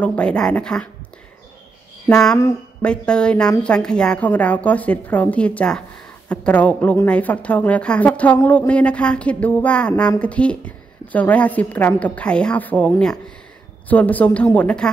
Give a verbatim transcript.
ลงไปได้นะคะน้ำใบเตยน้ำสังขยาของเราก็เสร็จพร้อมที่จะกรอกลงในฟักทองแล้วค่ะฟักทองลูกนี้นะคะคิดดูว่าน้ำกะทิสองร้อยห้าสิบกรัมกับไข่ห้าฟองเนี่ยส่วนผสมทั้งหมดนะคะ